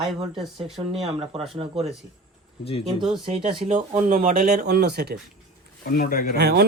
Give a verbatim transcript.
High voltage section নিয়ে আমরা পড়াশোনা করেছি, কিন্তু সেইটা ছিল অন্য মডেলের, অন্য সেটের, অন্য ডায়াগ্রাম। হ্যাঁ।